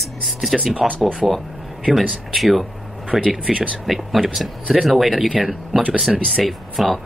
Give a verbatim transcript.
it's just impossible for humans to predict futures like one hundred percent. So there's no way that you can one hundred percent be safe from